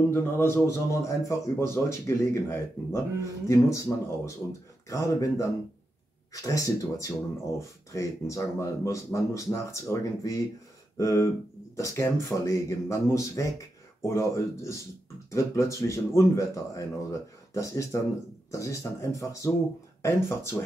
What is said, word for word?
oder so, sondern einfach über solche Gelegenheiten. Ne? Mhm. Die nutzt man aus. Und gerade wenn dann Stresssituationen auftreten, sagen wir mal, muss, man muss nachts irgendwie äh, das Camp verlegen, man muss weg oder äh, es tritt plötzlich ein Unwetter ein. Oder das ist dann, das ist dann einfach so einfach zu